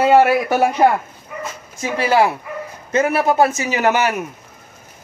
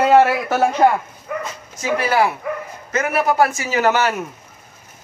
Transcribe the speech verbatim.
Nangyayari, ito lang siya. Simple lang. Pero napapansin nyo naman,